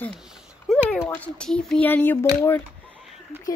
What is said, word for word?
You're watching T V and you're bored. You can